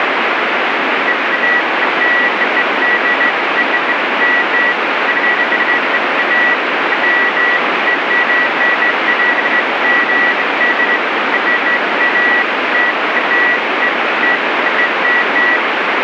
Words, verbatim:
(no speech)